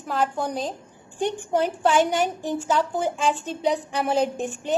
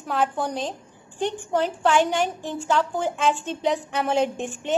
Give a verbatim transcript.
smartphone में six point five nine inch का full H D plus AMOLED display